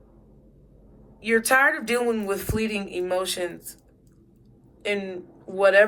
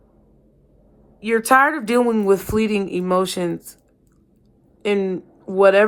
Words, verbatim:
you're tired of dealing with fleeting emotions in whatever